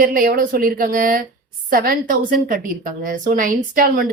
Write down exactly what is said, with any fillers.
பேர்ல எவ்வளவு சொல்லியிருக்காங்க, செவன் தௌசண்ட் கட்டியிருக்காங்க. ஸோ நான் இன்ஸ்டால்மெண்ட்